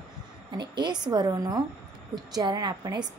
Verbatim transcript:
અને એ સ્વરોનો ઉચ્ચારણ આપણે